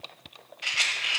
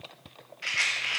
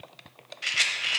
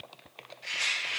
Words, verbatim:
(no speech)